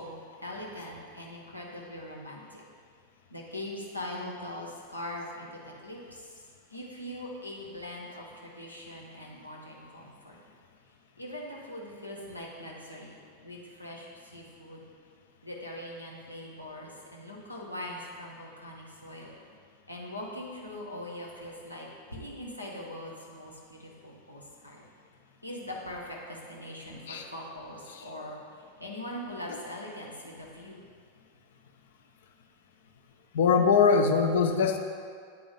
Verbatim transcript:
elegant and incredibly romantic. The cave-style hotels carved into the cliffs give you a blend of tradition and modern comfort. Even the food feels like luxury, with fresh seafood, Mediterranean flavors, and local wines from volcanic soil. And walking through Oya feels like being inside the world's most beautiful postcard. It's the perfect destination for couples or anyone who loves elegance with a view. Bora Bora is one of those destinations